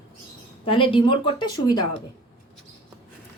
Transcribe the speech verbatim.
তাহলে ডিমোল করতে সুবিধা হবে।